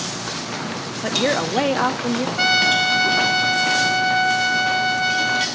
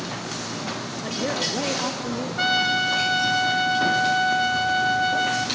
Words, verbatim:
But you're away off in your